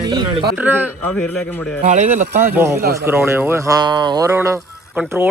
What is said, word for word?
ਆ ਫੇਰ ਲੈ ਕੇ ਮੁੜਿਆ ਨਾਲੇ ਦੇ ਲੱਤਾਂ ਬਹੁਤ ਕੁਛ ਕਰਾਉਣੇ ਓਏ ਹਾਂ ਹੋਰ ਹੁਣ ਕੰਟਰੋਲ